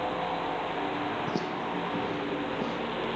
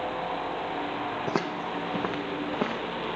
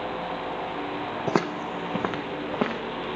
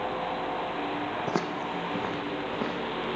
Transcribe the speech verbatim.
(no speech)